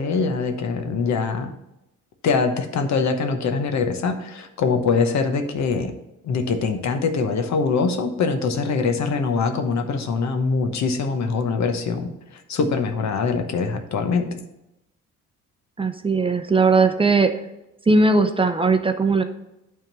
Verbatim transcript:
ella, de que ya te adaptes tanto allá que no quieras ni regresar, como puede ser de que, de que te encante, te vaya fabuloso, pero entonces regresas renovada como una persona muchísimo mejor, una versión súper mejorada de la que eres actualmente. Así es, la verdad es que sí me gusta ahorita como lo